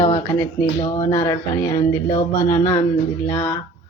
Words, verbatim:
दवाखान्यात नेलं, नारळ पाणी आणून दिलं, बनाना आणून दिला.